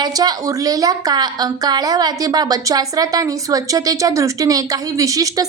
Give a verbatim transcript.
त्याच्या उरलेल्या का काळ्या वातीबाबत शास्त्रज्ञांनी स्वच्छतेच्या दृष्टीने काही विशिष्ट